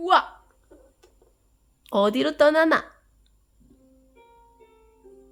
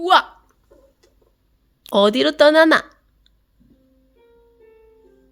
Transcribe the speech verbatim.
우와! 어디로 떠나나?